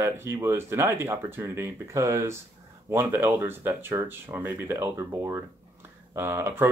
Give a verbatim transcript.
that he was denied the opportunity because one of the elders of that church, or maybe the elder board, uh, approached